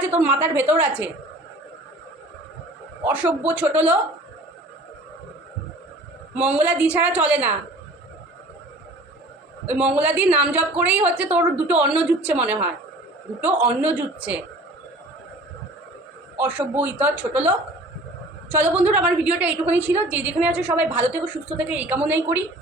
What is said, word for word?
তোর মাথার ভেতর আছে। অসভ্য ছোট লোক, মঙ্গলাদি ছাড়া চলে না। ওই মঙ্গলাদির নাম জপ করেই হচ্ছে তোর দুটো অন্ন জুটছে মনে হয়, দুটো অন্ন জুটছে। অসভ্য ইতর ছোট লোক। চলো বন্ধুরা, আমার ভিডিওটা এইটুখানি ছিল। যে যেখানে আছে সবাই ভালো থেকো, সুস্থ থেকে এই কামনাই করি।